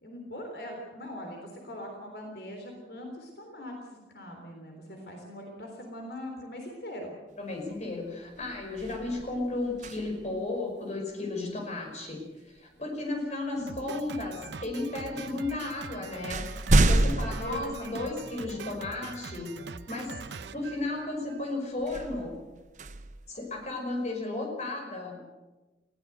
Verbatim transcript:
E um por é não, ali você coloca uma bandeja, quantos tomates cabem, né, você faz molho pra semana para o mês inteiro. Para o mês inteiro. Ah, eu geralmente compro um quilo e pouco, dois quilos de tomate. Porque no final das contas, ele perde muita água, né? Você fala, nossa, dois quilos de tomate, mas no final, quando você põe no forno, aquela bandeja lotada,